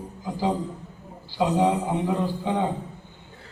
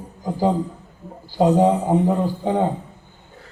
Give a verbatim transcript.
आता साधा आमदार असताना